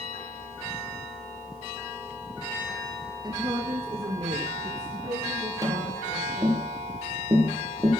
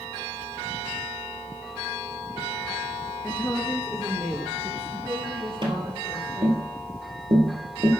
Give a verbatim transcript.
Intelligence is innate. It's